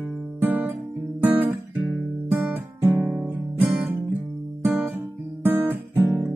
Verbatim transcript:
(no speech)